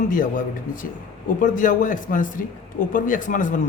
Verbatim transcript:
दिया हुआ है बेटे नीचे, ऊपर दिया हुआ है एक्स माइनस थ्री, तो ऊपर भी एक्स माइनस वन